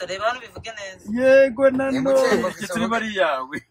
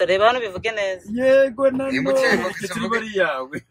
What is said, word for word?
reba hano bivuge neza yego nano kituri bari yawe